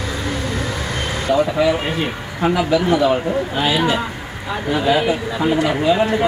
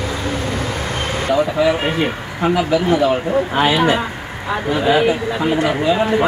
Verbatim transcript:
දවල්ට කෑම එන්නේ කන්නක් බැරි වුණා දවල්ට. ආ එන්නේ. මම බෑක කන්න මොනවා හොයාගන්න